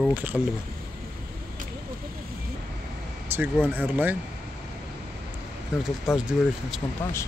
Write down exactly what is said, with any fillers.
هو كيقلبها تيغوان ايرلاين ألفين وثلاثطاش ديوالي ألفين وثمنطاش.